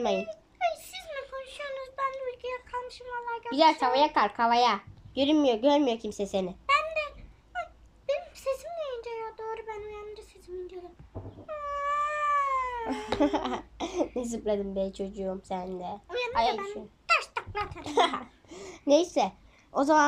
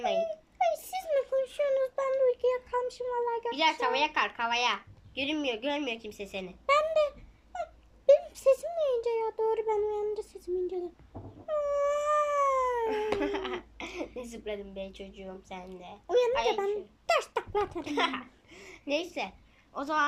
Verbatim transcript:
Ay, siz mi konuşuyorsunuz? Ben de uykuya kalmışım vallahi. Güzel havaya kalk havaya. Görünmüyor, görmüyor kimse seni. Ben de. Ay, benim sesim duyunca ya. Doğru, ben uyanınca sesim inceledim. Ne zıpladın be çocuğum sen de. Uyanınca ben ters takla atarım. Neyse. O zaman